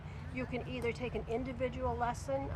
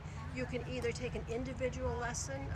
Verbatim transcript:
You can either take an individual lesson